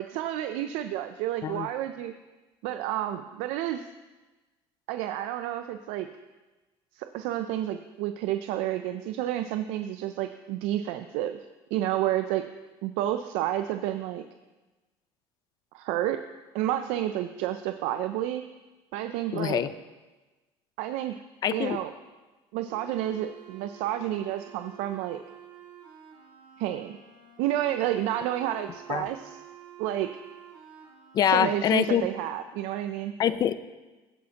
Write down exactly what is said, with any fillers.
some of it you should judge. You're like, why would you? But um, but it is, again, I don't know if it's like some of the things like we pit each other against each other, and some things it's just like defensive, you know, where it's like both sides have been like hurt. And I'm not saying it's like justifiably, but I think like right. I think I you think, know misogyny misogyny does come from like pain, you know, like not knowing how to express like yeah, and I think they have, you know what I mean. I think